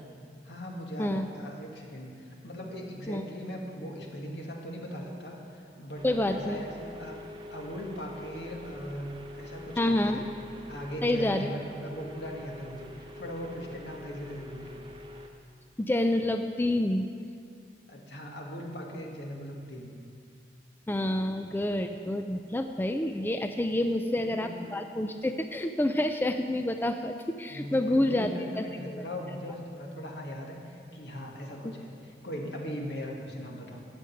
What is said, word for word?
हाँ, हाँ, मुझे याद है। हुँ, अ, एक सेकंड, मतलब ए हुँ, एग्ज़ैक्टली मैं वो स्पेलिंग के साथ तो नहीं बता सकता, बट कोई बात ऐसा नहीं। है अ, अवुल पाकेर अ, ऐसा कुछ हाँ, करके है। हाँ, आगे सही जा जैन, रही बट वो पूरा नहीं आता मुझे। थोड़ा वो क्रिश्चियन नाम था इसीलिए भूल गया। जैनुलब्दीन। अच्छा, हाँ, अबुल पाकेर जैनुलब्दीन। हाँ, गुड गुड, मतलब भाई ये अच्छा, ये मुझसे अगर आप सवाल पूछते तो मैं शायद नहीं बता पाती। मुझे मैं भूल मुझे जाती मैं कैसे मैं थोड़ा कैसे। मुझे बस थोड़ा थोड़ा हाँ याद है कि हाँ ऐसा कुछ है। कोई नहीं, अभी मेरा क्वेश्चन आप बताओ।